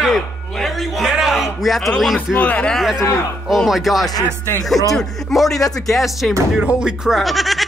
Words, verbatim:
Dude, whatever you want. Get out. We have to leave, dude. We have to leave. Oh my gosh, dude. Dude, Marty, that's a gas chamber, dude. Holy crap.